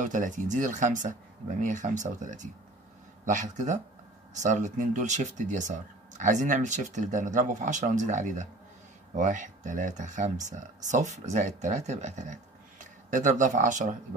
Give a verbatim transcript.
وتلاتين زيد الخمسة يبقى مية وخمسة وتلاتين. لاحظ كده صار الاتنين دول شيفتد يسار، عايزين نعمل شيفت لده نضربه في عشرة ونزيد عليه ده. واحد تلاتة خمسة صفر زائد تلاتة يبقى تلاتة، اضرب ده في عشرة